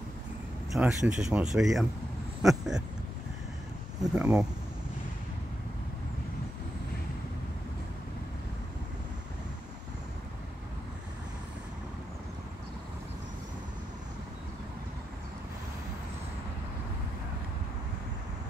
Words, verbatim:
Tyson just wants to eat them. Look at them all.